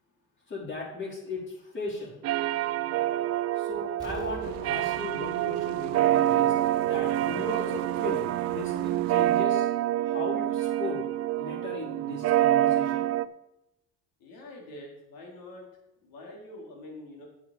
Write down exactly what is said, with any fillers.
So that makes it special. So I want to ask you one question regarding this, that do you also feel this changes how you spoke later in this conversation? Yeah, I did. Why not? Why are you? I mean, you know,